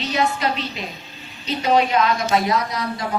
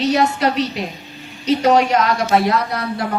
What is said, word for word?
Iyas Cavite. Ito ay aagabayanan ng mga